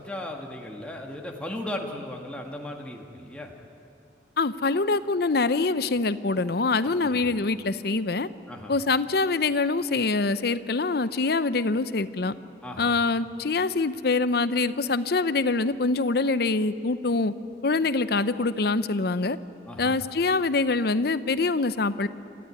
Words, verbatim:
கச்சா விதைகள்ல அது வித ஃபலூடான்னு சொல்லுவாங்கல்ல, அந்த மாதிரி இருக்கு இல்லையா? ஆ ஃபலூடாக்கு இன்னும் நெறைய விஷயங்கள் போடணும். அதுவும் நான் வீடு வீட்ல செய்வேன். ஆஹா, இப்போ சப்ஜா விதைகளும் சே சேர்க்கலாம். சியா விதைகளும் சேர்க்கலாம். ஆ ஆஹா. சியா சீட்ஸ் வேற மாதிரி இருக்கும். சப்ஜா விதைகள் வந்து கொஞ்சம் உடல் எடை கூட்டும். குழந்தைகளுக்கு அது குடுக்கலான்னு சொல்லுவாங்க. அ ஆஹா. சியா விதைகள் வந்து பெரியவங்க சாப்பிடலாம்.